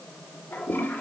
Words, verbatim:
(no speech)